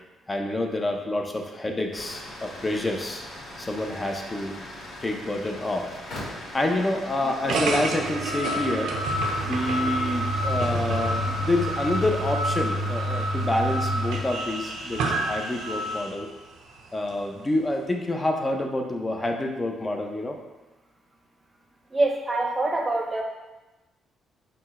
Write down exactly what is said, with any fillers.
And you know there are lots of headaches, uh, pressures someone has to take burden off. And you know uh, as well as I can say here, the uh, there is another option uh, uh, to balance both of these. There is a hybrid work model. Uh, do you, I think you have heard about the wo- hybrid work model, you know? Yes, I heard about it.